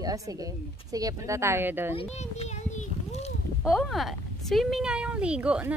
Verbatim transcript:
Oh, sige. Sige, punta tayo doon. Oo nga. Swimming nga yung ligo na.